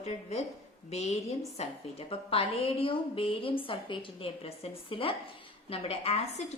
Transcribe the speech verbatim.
with barium sulfate. അപ്പോൾ പലേഡിയവും barium സൾഫേറ്റിന്റെ പ്രസൻസിൽ നമ്മുടെ acid